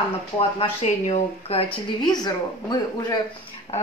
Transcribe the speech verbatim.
по отношению к телевизору. Мы уже